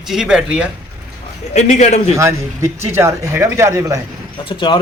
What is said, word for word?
ਵਿੱਚ ਹੀ ਬੈਟਰੀ ਆ ਇੰਨੀ ਕੈਡਮ ਜੀ ਹਾਂਜੀ ਵਿੱਚ ਹੀ ਚਾਰਜ ਹੈਗਾ ਵੀ ਚਾਰਜੇਬਲ ਹੈ ਅੱਛਾ ਚਾਰ